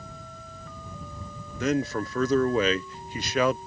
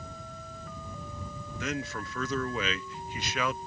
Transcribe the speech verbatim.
Then from further away he shouted